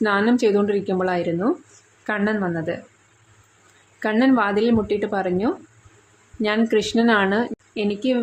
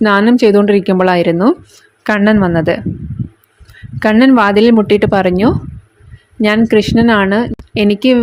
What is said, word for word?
സ്നാനം ചെയ്തുകൊണ്ടിരിക്കുമ്പോഴായിരുന്നു കണ്ണൻ വന്നത്. കണ്ണൻ വാതിലിൽ മുട്ടിയിട്ട് പറഞ്ഞു, ഞാൻ കൃഷ്ണനാണ്, എനിക്ക്